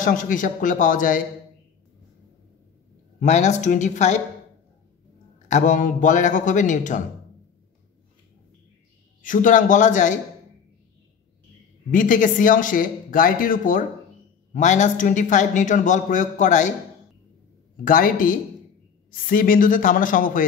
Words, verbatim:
সংখ্যক হিসাব করলে পাওয়া যায় মাইনাস টোয়েন্টি ফাইভ এবং বলের একক হবে নিউটন। সুতরাং বলা যায় বি থেকে সি অংশে গাড়িটির উপর মাইনাস টোয়েন্টি ফাইভ নিউটন বল প্রয়োগ করায় গাড়িটি সি বিন্দুতে থামানো সম্ভব হয়েছে।